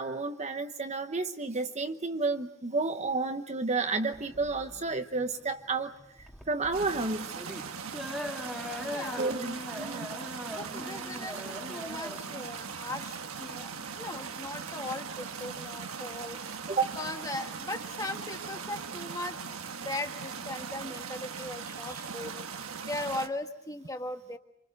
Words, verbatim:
our own parents, then obviously the same thing will go on to the other people also if we'll step out from our house. So But this is just too much uh, harsh. No, not all people, not all. Because, uh, but some people have too much bad this kind of mentality or not really. They are always think about them.